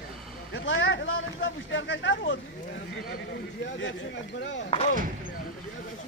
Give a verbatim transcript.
Yatla ya, hilalımıza müşteri kaçlar mı oldu?